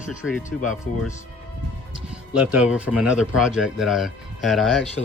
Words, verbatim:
Treated two by fours left over from another project that I had. I actually